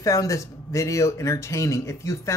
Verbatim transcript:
found this video entertaining, if you found